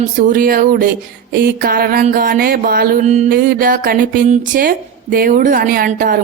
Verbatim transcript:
సూర్యుడే. ఈ కారణంగానే బాలునిగా కనిపించే దేవుడు అని అంటారు.